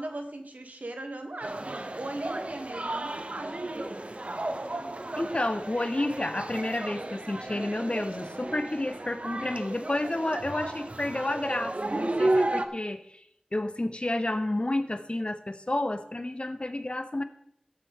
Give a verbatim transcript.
Eu vou sentir o cheiro, eu não acho que o Olímpia mesmo. Então, o Olímpia, a primeira vez que eu senti ele, meu Deus, eu super queria esse perfume pra mim. Depois eu, eu achei que perdeu a graça. Não sei se é porque eu sentia já muito assim nas pessoas, pra mim já não teve graça, mas